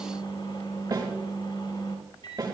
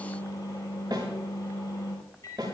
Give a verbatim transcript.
(no speech)